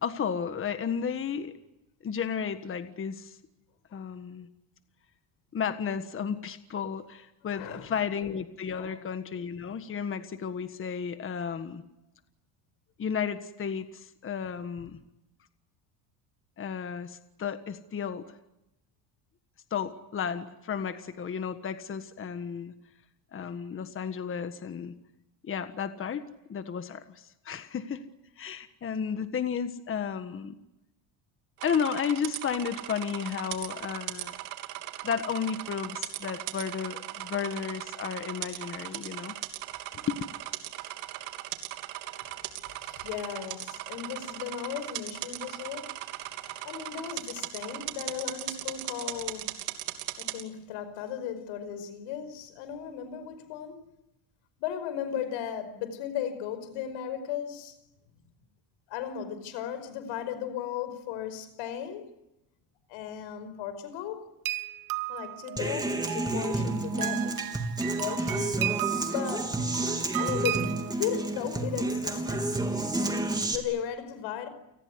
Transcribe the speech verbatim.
awful, like, and they generate like this um, madness on people with fighting with the other country. You know, here in Mexico we say um, United States um, uh, st- stealed stole land from Mexico. You know, Texas and um, Los Angeles, and yeah, that part that was ours. And the thing is, um, I don't know. I just find it funny how uh, that only proves that border borders are imaginary. You know. Yes, and this is the knowledge mission in Brazil. I mean, there was this thing that I learned in school called, I think, Tratado de Tordesillas. I don't remember which one, but I remember that between they go to the Americas, I don't know, the church divided the world for Spain and Portugal. And like today, before even today, was. But I mean, they didn't know it existed. But they already divided.